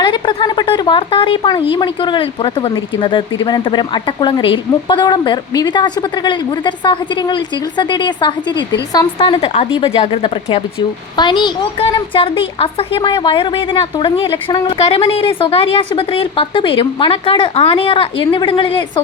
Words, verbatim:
വളരെ പ്രധാനപ്പെട്ട ഒരു വാർത്താ അറിയിപ്പാണ് ഈ മണിക്കൂറുകളിൽ പുറത്തു വന്നിരിക്കുന്നത്. തിരുവനന്തപുരം അട്ടക്കുളങ്ങരയിൽ മുപ്പതോളം പേർ വിവിധ ആശുപത്രികളിൽ ഗുരുതര സാഹചര്യങ്ങളിൽ ചികിത്സ തേടിയ സാഹചര്യത്തിൽ സംസ്ഥാനത്ത് അതീവ ജാഗ്രത പ്രഖ്യാപിച്ചു. പനി, ഓക്കാനം, ഛർദി, അസഹ്യമായ വയറുവേദന തുടങ്ങിയ ലക്ഷണങ്ങൾ കരമനയിലെ സ്വകാര്യ ആശുപത്രിയിൽ പത്ത് പേരും മണക്കാട്, ആനയറ എന്നിവിടങ്ങളിലെ